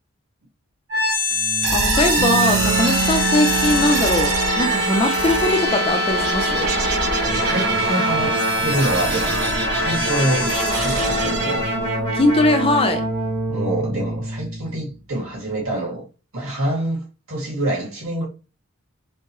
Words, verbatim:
あ、そういえば、坂本さん最近なんだろう、なんかハマってることとかってあったりします？最近ハマってるのは、筋トレをしてて、筋トレ、はい。もうでも最近で言っても始めたの、まあ、半年ぐらい、いちねん